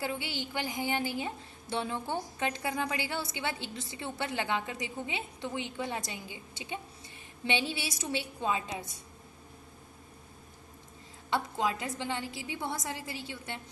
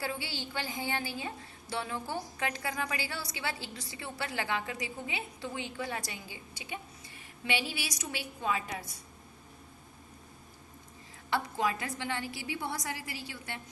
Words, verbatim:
करोगे इक्वल है या नहीं है, दोनों को कट करना पड़ेगा, उसके बाद एक दूसरे के ऊपर लगा कर देखोगे तो वो इक्वल आ जाएंगे, ठीक है। Many ways to make quarters. अब क्वार्टर्स बनाने के भी बहुत सारे तरीके होते हैं।